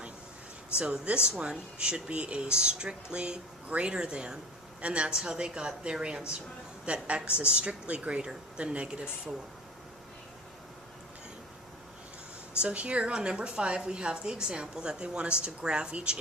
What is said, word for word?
So this one should be a strictly greater than, and that's how they got their answer, that x is strictly greater than negative four. Okay. So here on number five we have the example that they want us to graph each